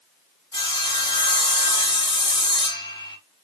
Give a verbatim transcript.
(no speech)